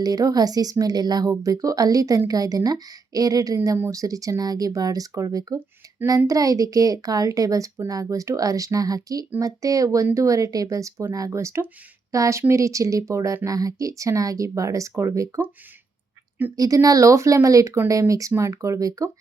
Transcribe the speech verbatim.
ಅಲ್ಲಿರೋ ಹಸಿ ಸ್ಮೆಲ್ ಎಲ್ಲ ಹೋಗಬೇಕು. ಅಲ್ಲಿ ತನಕ ಇದನ್ನು ಎರಡರಿಂದ ಮೂರು ಸರಿ ಚೆನ್ನಾಗಿ ಬಾಡಿಸ್ಕೊಳ್ಬೇಕು. ನಂತರ ಇದಕ್ಕೆ ಕಾಲು ಟೇಬಲ್ ಸ್ಪೂನ್ ಆಗುವಷ್ಟು ಅರಿಶಿನ ಹಾಕಿ ಮತ್ತು ಒಂದೂವರೆ ಟೇಬಲ್ ಸ್ಪೂನ್ ಆಗುವಷ್ಟು ಕಾಶ್ಮೀರಿ ಚಿಲ್ಲಿ ಪೌಡರ್ನ ಹಾಕಿ ಚೆನ್ನಾಗಿ ಬಾಡಿಸ್ಕೊಳ್ಬೇಕು. ಇದನ್ನು ಲೋ ಫ್ಲೇಮಲ್ಲಿ ಇಟ್ಕೊಂಡೇ ಮಿಕ್ಸ್ ಮಾಡ್ಕೊಳ್ಬೇಕು.